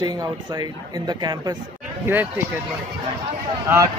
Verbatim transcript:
staying outside in the campus. Great ticket, man. Uh,